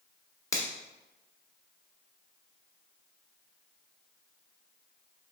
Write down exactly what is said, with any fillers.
(no speech)